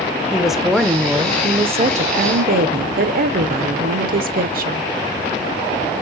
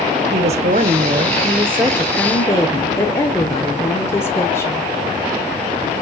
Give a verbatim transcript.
He was born in Europe and was such a cunning baby that everybody wanted his picture.